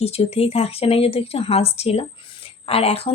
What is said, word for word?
কিছুতেই থাকছে না, এই যে দেখছো হাসছিল। আর এখন